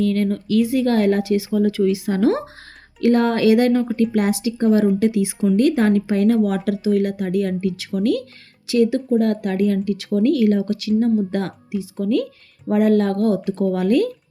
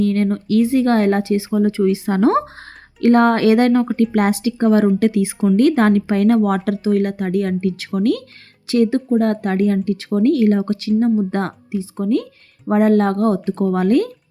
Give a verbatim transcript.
నేను ఈజీగా ఎలా చేసుకోవాలో చూపిస్తాను. ఇలా ఏదైనా ఒకటి ప్లాస్టిక్ కవర్ ఉంటే తీసుకోండి. దానిపైన వాటర్తో ఇలా తడి అంటించుకొని, చేతికి కూడా తడి అంటించుకొని ఇలా ఒక చిన్న ముద్ద తీసుకొని వడల్లాగా ఒత్తుకోవాలి.